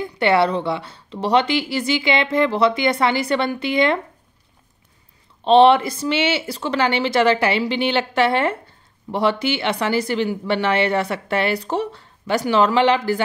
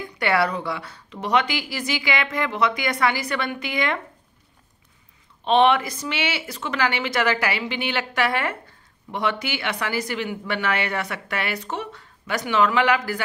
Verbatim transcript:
तैयार होगा। तो बहुत ही इजी कैप है, बहुत ही आसानी से बनती है और इसमें इसको बनाने में ज़्यादा टाइम भी नहीं लगता है, बहुत ही आसानी से बनाया जा सकता है इसको। बस नॉर्मल आप डिज़ाइन